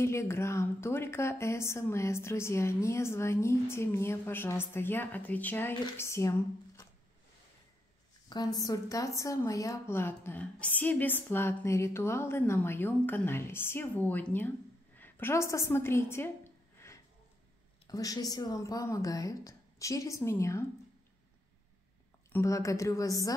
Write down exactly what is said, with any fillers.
Телеграм, только смс, друзья, не звоните мне, пожалуйста, я отвечаю всем. Консультация моя платная. Все бесплатные ритуалы на моем канале. Сегодня, пожалуйста, смотрите. Высшие силы вам помогают через меня. Благодарю вас за